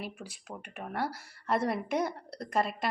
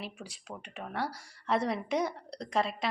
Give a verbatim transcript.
பிடிச்சி போட்டுட்டோன்னா அது வந்துட்டு கரெக்டாக